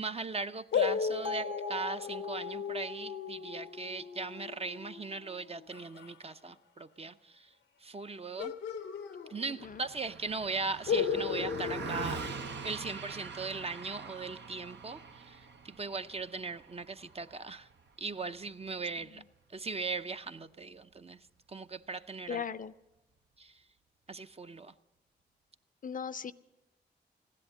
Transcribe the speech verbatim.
Más a largo plazo, de acá a cinco años por ahí, diría que ya me reimagino luego ya teniendo mi casa propia, full luego. No importa si es que no voy a, si es que no voy a estar acá el cien por ciento del año o del tiempo, tipo igual quiero tener una casita acá. Igual si me voy a ir, si voy a ir viajando, te digo, ¿entendés? Como que para tener algo Claro. así full luego. No, sí,